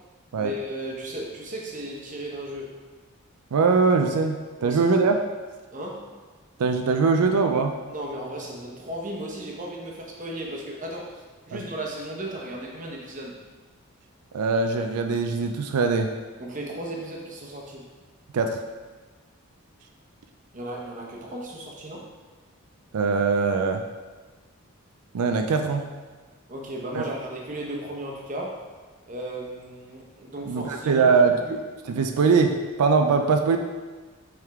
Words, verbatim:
Mais Ouais. euh, tu sais, tu sais que c'est tiré d'un jeu. Ouais, ouais, ouais, je sais. T'as Moi, joué au jeu ça. d'ailleurs? Hein? T'as t'as joué au jeu toi ou pas? Non, mais en vrai, ça me donne trop envie. Moi aussi, j'ai pas envie de me faire spoiler. Parce que, attends, juste dans la saison deux, t'as regardé combien d'épisodes? Euh, j'ai regardé, je les ai tous regardés. Donc, les trois épisodes qui sont sortis. Quatre. Il y en a, il y en a que trois qui sont sortis, non? Euh... Non, il y en a quatre, hein. Ok, bah moi, j'ai regardé que les deux premiers en tout cas. Euh, donc, Donc, t'as fait forcément. la... tu t'es fait spoiler. Pardon, pas, pas spoiler.